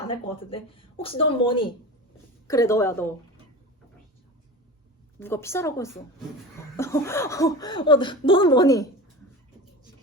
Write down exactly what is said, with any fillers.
안 할 것 같은데. 혹시 넌 뭐니? 그래 너야 너. 누가 피자라고 했어. 어, 너는 뭐니?